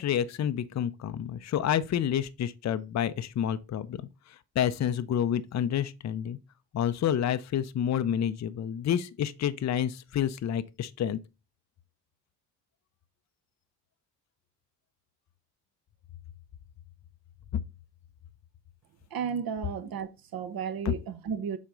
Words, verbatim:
reaction become calmer. So I feel less disturbed by a small problem. Patience grow with understanding. Also, life feels more manageable. This straight lines feels like strength. And uh, that's uh, very uh, beautiful.